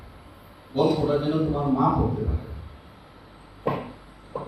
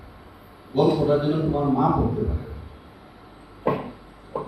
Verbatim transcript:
গল্পটার জন্য তোমার মা পড়তে পারে।